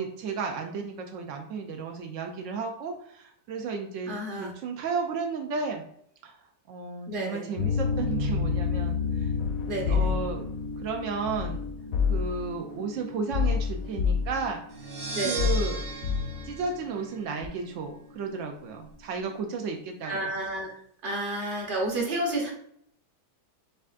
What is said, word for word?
제가 안 되니까 저희 남편이 내려와서 이야기를 하고 그래서 인제 아하. 대충 타협을 했는데 어 정말 네네. 재밌었던 게 뭐냐면 네네네. 어 그러면 그 옷을 보상해 줄 테니까 네네. 그 "찢어진 옷은 나에게 줘." 그러더라고요. 자기가 고쳐서 입겠다고. 아. 아 그러니까 옷을 새 옷을 사